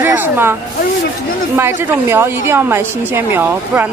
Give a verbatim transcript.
认识吗？买这种苗一定要买新鲜苗，不然。